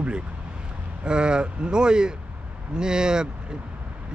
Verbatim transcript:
public. Noi ne